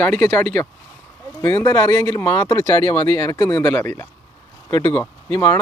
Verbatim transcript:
ചാടിക്കോ ചാടിക്കോ നീന്തൽ അറിയാമെങ്കിൽ മാത്രം ചാടിയാൽ മതി. എനിക്ക് നീന്തൽ അറിയില്ല കേട്ടുക്കോ. നീ മണം